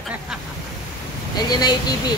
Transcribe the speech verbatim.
L J N A T V.